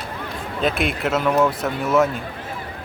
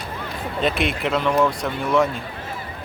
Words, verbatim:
який коронувався в Мілані